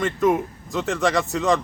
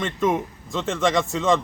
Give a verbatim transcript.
মৃত্যু জোতের জায়গা ছিল আর